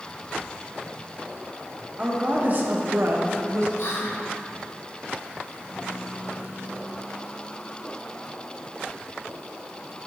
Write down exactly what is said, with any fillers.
Our goddess of love looks.